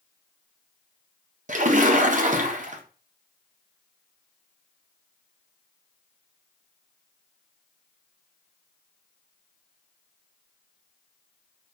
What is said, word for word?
(no speech)